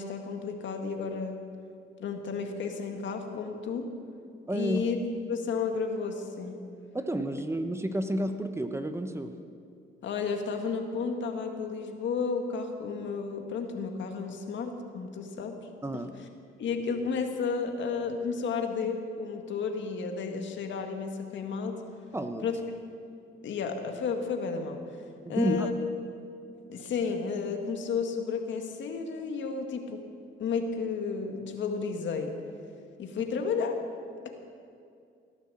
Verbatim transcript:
está complicado e agora, pronto, também fiquei sem carro, como tu, ah, e a situação agravou-se, sim. Então, mas, mas ficaste sem carro porquê? O que é que aconteceu? Olha, eu estava na ponte, estava aí para Lisboa, o carro, o meu, pronto, o meu carro é um Smart, como tu sabes, ah. e aquilo começa a, começou a arder o motor e a, a cheirar imenso a queimado. Ah, pronto, yeah, foi, foi bem da mão. Uh, sim, uh, começou a sobreaquecer e eu, tipo, meio que desvalorizei e fui trabalhar.